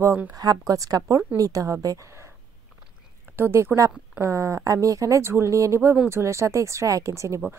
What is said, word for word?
এবং হাফ গজ কাপড় নিতে হবে। তো দেখুন আমি এখানে ঝুল নিয়ে নিব এবং ঝুলের সাথে এক্সট্রা এক ইঞ্চি নিব।